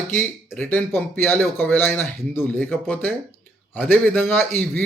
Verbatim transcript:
Return పంపించాలి ఒకవేళ ఆయన హిందూ లేకపోతే. అదేవిధంగా ఈ